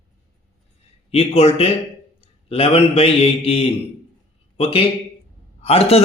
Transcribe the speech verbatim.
equal to eleven by eighteen. Okay. அடுத்தது